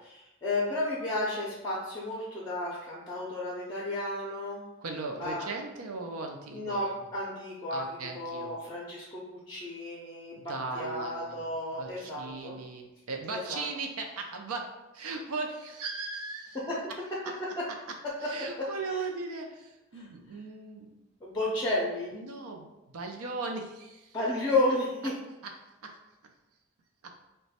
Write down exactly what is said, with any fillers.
Ehm, però mi piace Spazio molto dal cantautorato italiano, Quello va recente o antico? no, antico, Ah, okay, antico, anch'io. Francesco Guccini, Dalla, Battiato, esatto. Baccini e Baccini! Esatto. Ba vo volevo dire, m mhmm Bocelli? no, Baglioni. Baglioni.